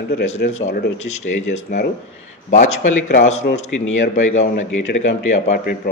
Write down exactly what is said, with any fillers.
అంటే residents already వచ్చి stay చేస్తున్నారు. బాచ్పల్లి క్రాస్ రోడ్స్కి నియర్ బైగా ఉన్న గేటెడ్ కమిటీ అపార్ట్మెంట్